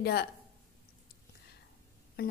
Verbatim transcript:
tidak